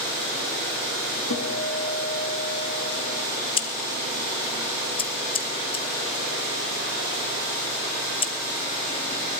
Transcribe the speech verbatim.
(no speech)